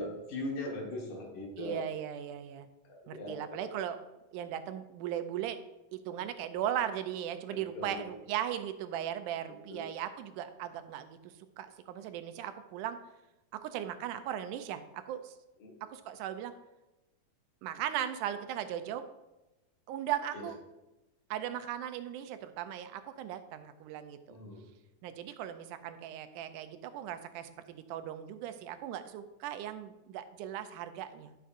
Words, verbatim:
view-nya bagus banget itu. Iya iya iya iya, ngerti lah, Ya. apalagi kalau yang datang bule-bule hitungannya kayak dolar jadinya ya, cuma Betul. dirupiah-rupiahin gitu, bayarnya bayar rupiah. Mhm. Ya aku juga agak nggak gitu suka sih kalau misalnya di Indonesia aku pulang, aku cari makanan, aku orang Indonesia, aku s Mmm. aku suka selalu bilang, makanan selalu kita nggak jauh-jauh, undang aku, Iya. ada makanan Indonesia terutama ya, aku akan datang, aku bilang gitu. Mhm. Nah jadi kalau misalkan kayak kayak kayak gitu aku ngerasa kayak seperti ditodong juga sih, aku nggak suka yang nggak jelas harganya.